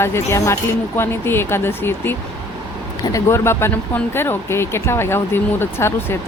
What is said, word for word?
આજે ત્યાં માટલી મૂકવાની હતી, એકાદશી હતી, એટલે ગોર બાપાને ફોન કર્યો કે કેટલા વાગ્યા સુધી મુહૂર્ત સારું છે,